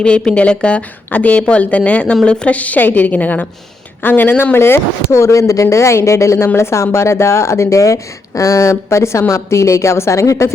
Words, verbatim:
വേപ്പിൻ്റെ ഇലയൊക്കെ അതേപോലെ തന്നെ നമ്മൾ ഫ്രഷ് ആയിട്ടിരിക്കുന്നത് കാണാം. അങ്ങനെ നമ്മൾ ചോറ് വെന്തിട്ടുണ്ട്. അതിൻ്റെ ഇടയിൽ നമ്മൾ സാമ്പാർ അതാ അതിൻ്റെ പരിസമാപ്തിയിലേക്ക് അവസാനം ഘട്ടത്തിൽ